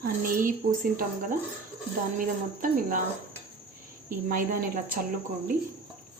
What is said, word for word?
ఆ నెయ్యి పూసింటాం కదా దాని మీద మొత్తం ఇలా ఈ మైదాని ఇలా చల్లుకోండి.